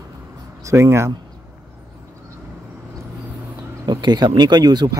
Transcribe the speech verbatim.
สวยงามโอเคครับนี่ก็อยู่สุพรรณ